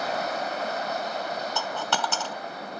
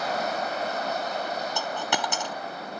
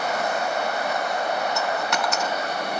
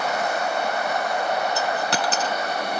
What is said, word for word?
(no speech)